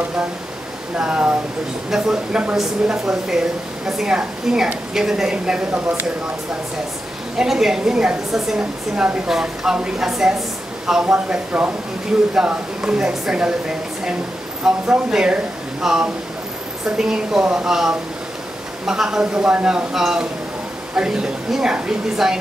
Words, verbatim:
na na-pursue, na-fulfill. Kasi nga, yun nga, given the inevitable circumstances. And again, yun nga, sa sin sinabi ko, um, reassess uh, what went wrong, include the, include the external events. And um, from there, um, sa tingin ko, um, makakagawa ng um, a re yun nga, redesign